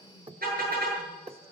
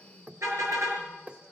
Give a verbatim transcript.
(no speech)